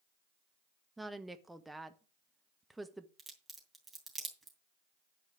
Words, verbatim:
Not a nickel, Dad. 'Twas the